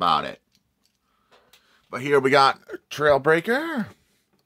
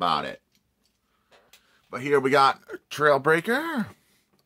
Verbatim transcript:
about it. But here we got Trailbreaker.